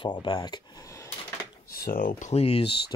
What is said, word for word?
fall back. So please